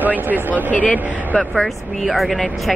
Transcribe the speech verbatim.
going to is located, but first we are gonna check